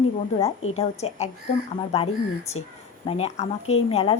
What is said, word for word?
বন্ধুরা এটা হচ্ছে একদম আমার বাড়ির নিচে, মানে আমাকে এই মেলার